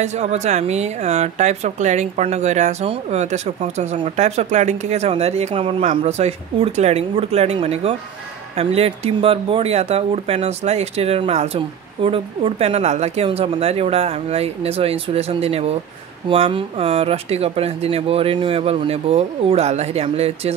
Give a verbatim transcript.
अब चाहिँ हामी टाइप्स अफ क्ल्याडिङ पढ्न गइरहेका छौं त्यसको फंक्सनसँग। टाइप्स अफ क्ल्याडिङ के के छ भन्दाखेरि एक नम्बरमा हाम्रो छ वुड क्ल्याडिङ। वुड क्ल्याडिङ भनेको हामीले टिम्बर बोर्ड या त वुड प्यानल्सलाई एक्सटेरियरमा हाल्छौं। वुड वुड प्यानल हाल्दा के हुन्छ भन्दाखेरि एउटा हामीलाई नेचरल इन्सुलेसन दिने भयो, वार्म रस्टिक अपरेन्स दिने भयो, रिन्युएबल हुने भयो। वुड हाल्दाखेरि हामीले चेन्ज